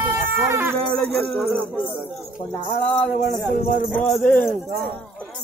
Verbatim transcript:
வேளையில் நாளாத வனத்தில் வரும்போது